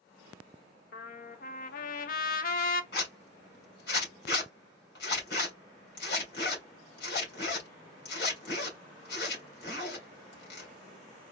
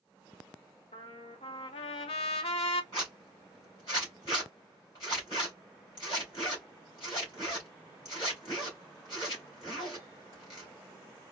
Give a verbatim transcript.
(no speech)